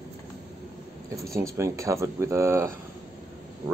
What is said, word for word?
Everything's been covered with a